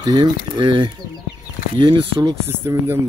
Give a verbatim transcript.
Diyeyim, e, yeni suluk sisteminden